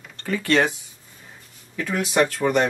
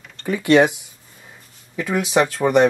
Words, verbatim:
Click yes. It will search for the